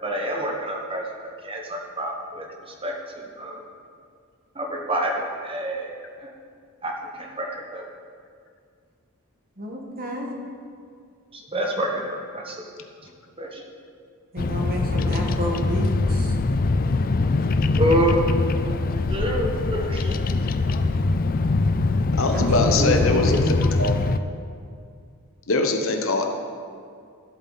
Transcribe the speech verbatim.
But I am working on cars that we can talk about with respect to um, a reviving a African record label. Okay. So that's where that's the question. You want to make some Afro beats? I was about to say there was a thing called there was a thing called